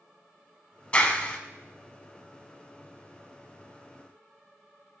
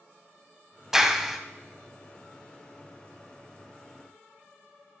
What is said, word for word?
(no speech)